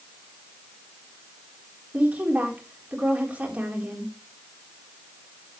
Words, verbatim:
When he came back the girl had sat down again.